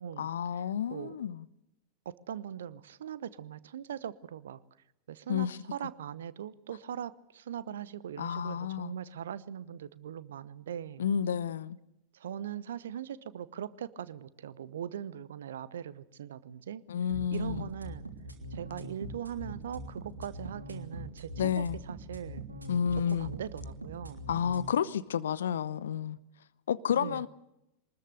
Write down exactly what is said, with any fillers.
어. 뭐 아. 어떤 분들은 막 수납을 정말 천재적으로 막 왜 음. 수납 서랍 안에도 또 서랍 수납을 하시고 이런 식으로 해서 아. 정말 잘하시는 분들도 물론 많은데 음 네. 저는 사실 현실적으로 그렇게까진 못해요. 뭐 모든 물건에 라벨을 붙인다든지 이런 음. 거는 제가 일도 하면서 그것까지 하기에는 제 체력이 네. 사실 쪼끔 안 음. 되더라고요. 아 그럴 수 있죠. 맞아요. 음. 어 그러면 네.